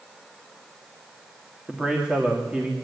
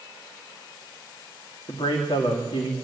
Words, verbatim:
The brave fellow, he